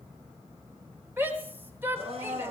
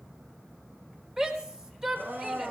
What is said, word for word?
Bis das Ihnen.